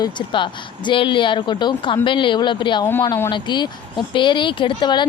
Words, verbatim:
வச்சிருப்பா. ஜெயிலையா இருக்கட்டும், கம்பெனியில் எவ்வளோ பெரிய அவமானம் உனக்கு, உன் பேரையே கெடுத்த வேலை